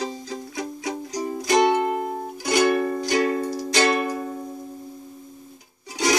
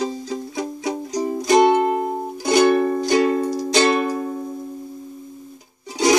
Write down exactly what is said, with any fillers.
(no speech)